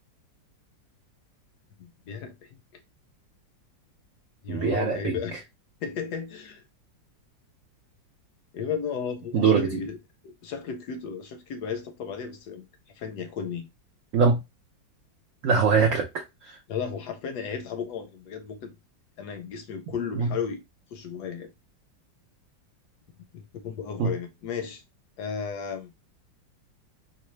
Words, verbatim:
بيعرق بينك. يبقى بيعرق ايه بقى؟ بينك. ايه بقى، هو دورك دي. يعني شكله كيوت، شكله كيوت، عايز طبطب عليه بس حرفيا ياكلني. لا، لا هو هياكلك. لا لا، هو حرفيا هيفتح بقه بجد، ممكن انا جسمي كله بحاول يخش جوايا يعني. يكون بأفور يعني. ماشي. آم،